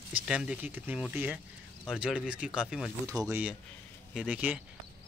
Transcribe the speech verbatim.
Stem देखिए कितनी मोटी है और जड़ भी इसकी काफ़ी मजबूत हो गई है। ये देखिए